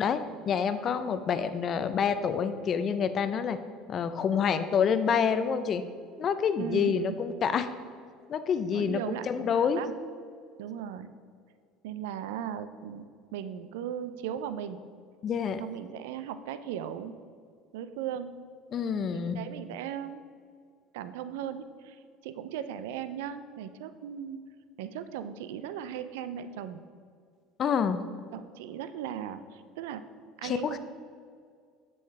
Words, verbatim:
Đấy, nhà em có một bạn, ờ, ba tuổi, kiểu như, người ta nói là, ờ, khủng hoảng tuổi lên ba, đúng hông chị? Nói cái gì Ừm. nó cũng cãi, nói cái Có gì nó nhiều cũng cảm chống xúc đối. lắm. Đúng rồi. Nên là á, ừm, mình cứ chiếu vào mình, Dạ. xong mình sẽ học cách hiểu đối phương, thì khi Ừm. đấy mình sẽ cảm thông hơn ấy. Chị cũng chia sẻ với em nhá, ngày trước, ưm, ngày trước chồng chị rất là hay khen mẹ chồng. Ờ. Chồng chị rất là tức là Khéo anh